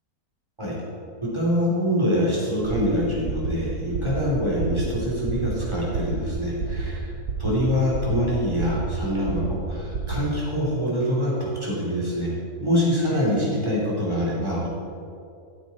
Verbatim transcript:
はい。豚は温度や湿度管理が重要で、床暖房やミスト設備が使われているんですね。鳥は止まり木や産卵箱、換気方法などが特徴的ですね。もしさらに知りたいことがあれば